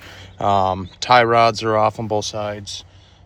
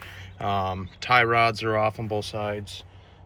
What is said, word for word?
Um, tie rods are off on both sides.